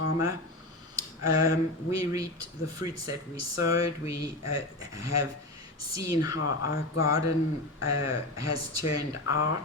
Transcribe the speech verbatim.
farmer. Um, we reap the fruits that we sowed. We uh, have seen how our garden uh, has turned out.